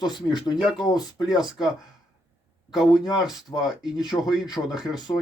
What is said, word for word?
то смішно, ніякого всплеска кавунярства і нічого іншого на Херсоні